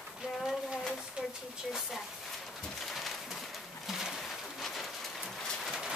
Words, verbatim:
Now that is for teacher Seth.